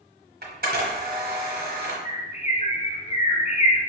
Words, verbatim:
(no speech)